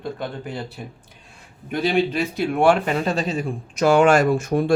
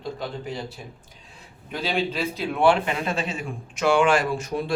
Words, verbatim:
কাজও পেয়ে যাচ্ছেন। যদি আমি ড্রেসটির লোয়ার প্যানেলটা দেখে, দেখুন চওড়া এবং সুন্দর